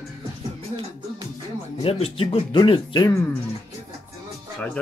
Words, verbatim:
Ne bir stigu dönüş.